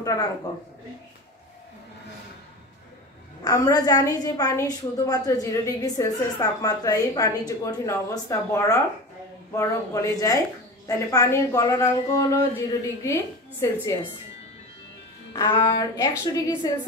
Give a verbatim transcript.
ঘটনাঙ্ক আমরা জানি যে পানি শুধুমাত্র জিরো ডিগ্রি সেলসিয়াস তাপমাত্রায় পানির যে কঠিন অবস্থা বরফ বরফ গলে যায় তাহলে পানির গলনাঙ্ক হলো জিরো ডিগ্রি সেলসিয়াস আর একশো ডিগ্রি সেলসিয়াস